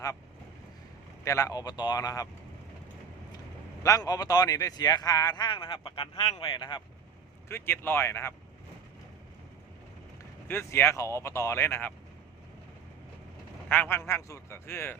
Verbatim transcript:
ครับแต่ละอบต.นะครับร่างอบต.นี่ได้เสียค่าทางนะครับประกันทางไว้นะครับคือเจ็ดร้อยนะครับคือเสียเขาอบต.เลยนะครับทางพังทางสุดก็คือ